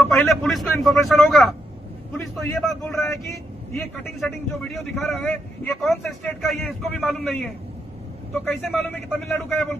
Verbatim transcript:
तो पहले पुलिस को इन्फॉर्मेशन होगा। पुलिस तो ये बात बोल रहा है कि ये कटिंग सेटिंग जो वीडियो दिखा रहा है ये कौन से स्टेट का, ये इसको भी मालूम नहीं है। तो कैसे मालूम है कि तमिलनाडु का है बोल